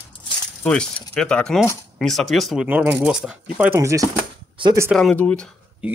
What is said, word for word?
То есть это окно не соответствует нормам ГОСТа. И поэтому здесь с этой стороны дует,